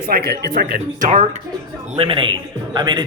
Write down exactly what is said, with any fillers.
It's like a, it's like a dark lemonade. I mean, it